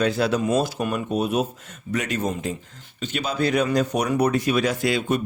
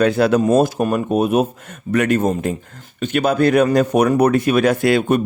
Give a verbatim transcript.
पैसे are the most common cause of bloody vomiting. उसके बाद फिर हमने फॉरेन बॉडीज़ की वजह से कोई